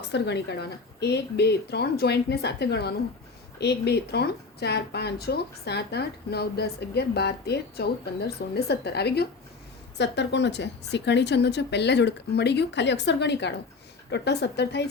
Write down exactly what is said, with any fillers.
અક્ષર ગણી કાઢવાના. એક બે ત્રણ જોઈન્ટને સાથે ગણવાનું. એક બે ત્રણ ચાર પાંચ છ સાત આઠ નવ દસ અગિયાર બાર તેર ચૌદ પંદર સોળ ને સત્તર આવી ગયો. સત્તર કોનો છે? શિખાણી છંદનો છે. પહેલાં જોડ મળી ગયું. ખાલી અક્ષર ગણી કાઢો. ટોટલ સત્તર થાય